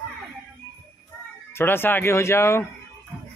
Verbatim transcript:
थोड़ा सा आगे हो जाओ।